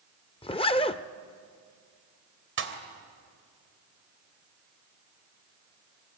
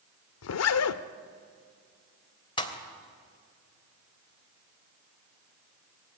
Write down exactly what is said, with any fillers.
(no speech)